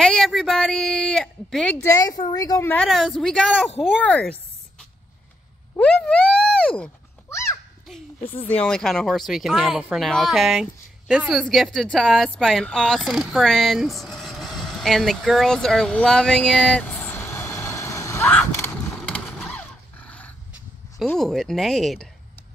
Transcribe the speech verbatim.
Hey everybody, big day for Regal Meadows. We got a horse. Woo woo! This is the only kind of horse we can handle for now, okay? This was gifted to us by an awesome friend, and the girls are loving it. Ooh, it neighed.